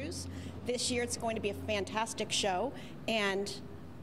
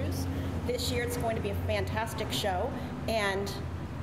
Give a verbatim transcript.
This year it's going to be a fantastic show, and